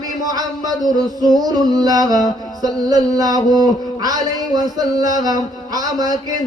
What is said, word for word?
মুহাম্মাদুর রাসূলুল্লাহ সাল্লাল্লাহু আলাইহি ওয়াসাল্লাম আমাকে